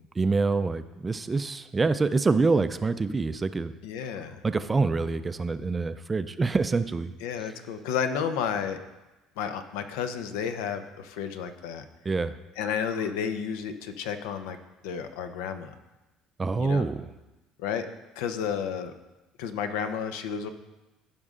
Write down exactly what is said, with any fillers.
email, like, this is yeah, it's a it's a real, like, smart TV. It's like a Yeah. like a phone, really, I guess, on a in a fridge, essentially. Yeah, that's cool, 'cause I know my my, uh my cousins, they have a fridge like that, Yeah. and I know they they use it to check on, like, their our grandma, you know? Oh. Right? 'Cause, uh 'cause my grandma, she lives